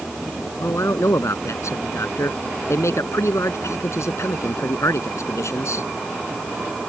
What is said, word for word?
Oh, I don't know about that, said the doctor. They make up pretty large packages of pemmican for the Arctic expeditions.